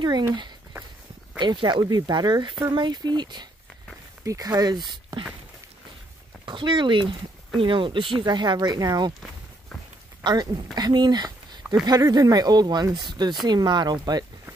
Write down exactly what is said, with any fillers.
wondering if that would be better for my feet, because clearly, you know, the shoes I have right now aren't, I mean, they're better than my old ones. They're the same model, but